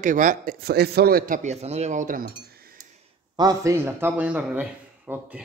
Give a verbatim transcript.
que va, es solo esta pieza, no lleva otra más. Ah, sí, la estaba poniendo al revés. Hostia.